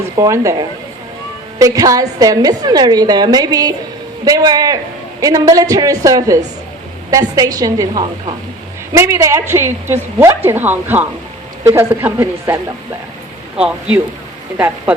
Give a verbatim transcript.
was born there because they're missionary there. Maybe they were in the military service that's stationed in Hong Kong. Maybe they actually just worked in Hong Kong because the company sent them there, or you in that.